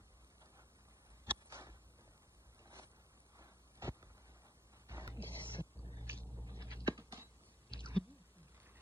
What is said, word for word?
있어.